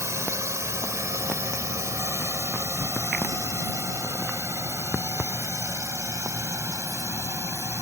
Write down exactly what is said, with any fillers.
(no speech)